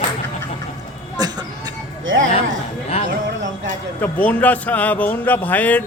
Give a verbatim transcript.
তো বোনরা বোনরা ভাইয়ের